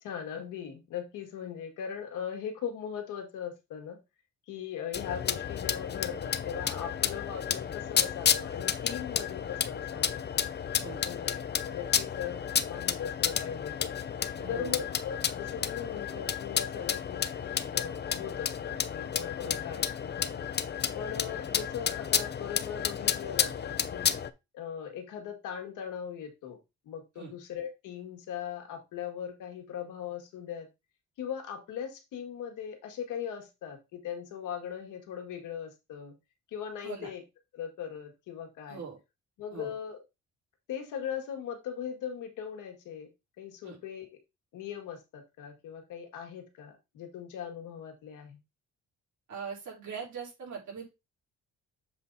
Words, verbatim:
छान. अगदी. नक्कीच म्हणजे कारण अ, हे खूप महत्त्वाचं असतं ना, की अ, ह्या गोष्टी जेव्हा घडतात, तेव्हा आपलं वागणं कसं असावं आणि टीममध्ये कसं असावं, हे पण नक्कीच अ, माहीत असलं पाहिजे. तर मग अ, जसं तुम्ही म्हटलात, की या सगळ्या गोष्टी अ, होत असतात, की कोणाकडून काय चूक होते. पण अ, जसं आता बरोबर बघितलं जातं, की अ, एखादा ताण येतो. मग तो हं. दुसऱ्या टीमचा आपल्यावर काही प्रभाव असू द्यात किंवा आपल्याच टीममध्ये असे काही असतात, की त्यांचं वागणं हे थोडं वेगळं असतं किंवा नाही हो ते ना. एकत्र करत किंवा काय. हो. मग हो. अ, ते सगळं असं मतभेद मिटवण्याचे काही हं. सोपे नियम असतात का? किंवा काही आहेत का, जे तुमच्या अनुभवातले आहेत? अ, सगळ्यात जास्त मतभेद